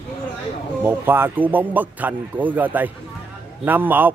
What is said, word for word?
Một pha cứu bóng bất thành của giê tê. năm một.